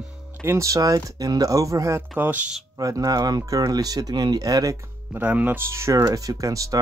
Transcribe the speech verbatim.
Inside, in the overhead costs, right now I'm currently sitting in the attic, but I'm not sure if you can start